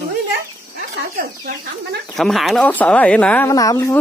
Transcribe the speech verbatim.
Khám hạng nó sợ vậy nè, nó làm